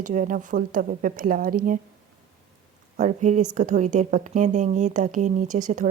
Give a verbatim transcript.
जो है ना फुल तवे पे फैला रही हैं और फिर इसको थोड़ी देर पकने देंगे ताकि नीचे से थोड़ा